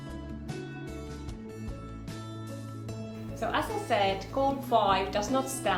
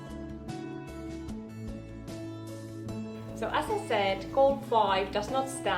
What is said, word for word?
So as I said, Column five does not stand